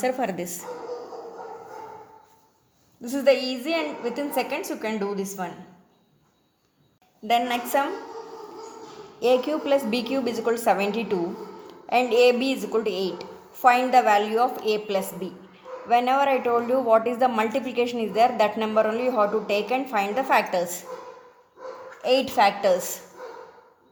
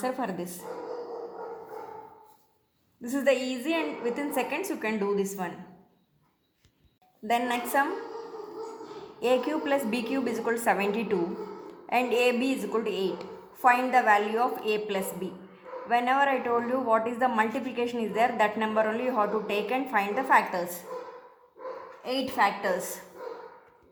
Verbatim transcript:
answer for this. This is the easy and within seconds you can do this one. Then next sum, a cube plus b cube is equal to seventy-two and ab is equal to eight. Find the value of a plus b. Whenever I told you what is the multiplication is there, that number only you have to take and find the factors. eight factors.